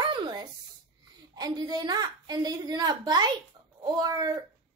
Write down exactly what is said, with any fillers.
harmless, and do they not and they do not bite or